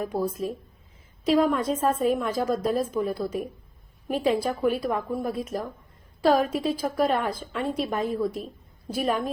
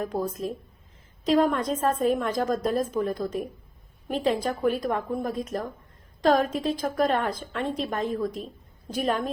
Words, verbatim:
पोहोचले तेव्हा माझे सासरे माझ्याबद्दलच बोलत होते. मी त्यांच्या खोलीत वाकून बघितलं तर तिथे चक्क राज आणि ती बाई होती जिला मी